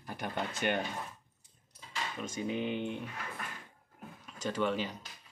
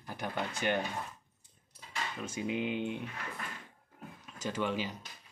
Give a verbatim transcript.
ada baja. Terus ini jadwalnya.